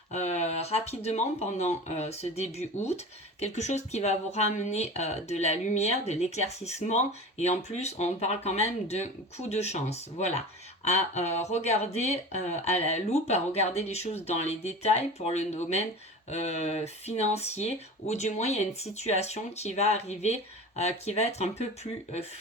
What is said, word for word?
euh, rapidement pendant euh, ce début août. Quelque chose qui va vous ramener euh, de la lumière, de l'éclaircissement. Et en plus, on parle quand même de coup de chance. Voilà. À euh, regarder euh, à la loupe, à regarder les choses dans les détails pour le domaine euh, financier. Ou du moins, il y a une situation qui va arriver, euh, qui va être un peu plus euh,